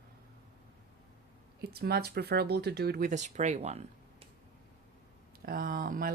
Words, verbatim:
it's much preferable to do it with a spray one. Uh, my